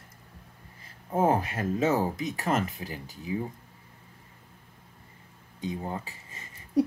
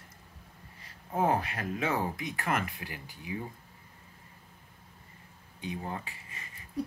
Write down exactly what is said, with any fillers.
Oh, hello. Be confident, you Ewok.